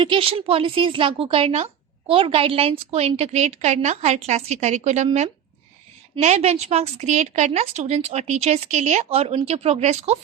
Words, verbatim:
education policies लागू करना, core guidelines को इंटीग्रेट करना हर क्लास के करिकुलम में, नए बेंचमार्क्स क्रिएट करना स्टूडेंट्स और टीचर्स के लिए और उनके प्रोग्रेस को